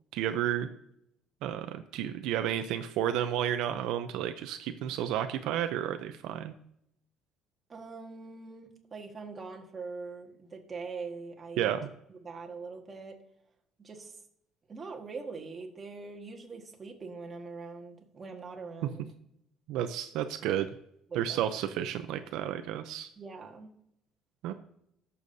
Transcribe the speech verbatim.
do you ever uh do you do you have anything for them while you're not home to like just keep themselves occupied, or are they fine? Um, like if I'm gone for the day, I get to Yeah. do that a little bit. Just not really. They're usually sleeping when I'm around, when I'm not around That's that's good. They're with them. self-sufficient like that, I guess. Yeah. Huh?